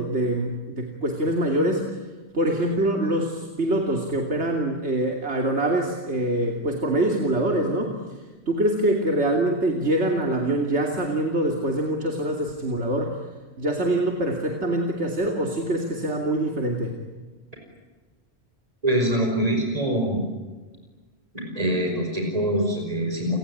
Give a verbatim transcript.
de, de cuestiones mayores. Por ejemplo, los pilotos que operan eh, aeronaves eh, pues por medio de simuladores, ¿no? ¿Tú crees que, que realmente llegan al avión ya sabiendo, después de muchas horas de simulador, ya sabiendo perfectamente qué hacer, o sí crees que sea muy diferente? Pues a lo que he visto, eh, los chicos eh, simuladores